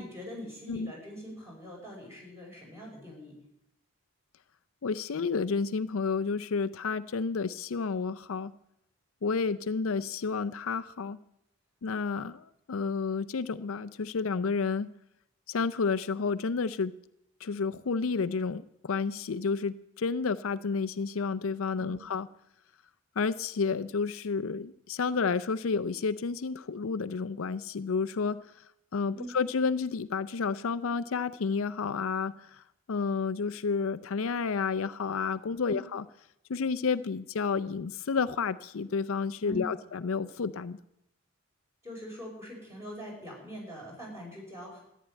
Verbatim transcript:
你觉得你心里边儿真心朋友到底是一个什么样的定义？我心里的真心朋友就是他真的希望我好，我也真的希望他好。那呃，这种吧，就是两个人相处的时候，真的是就是互利的这种关系，就是真的发自内心希望对方能好，而且就是相对来说是有一些真心吐露的这种关系。比如说，呃，不说知根知底吧，至少双方家庭也好啊，嗯，就是谈恋爱呀也好啊，工作也好，就是一些比较隐私的话题，对方是聊起来没有负担的。就是说不是停留在表面的泛泛之交，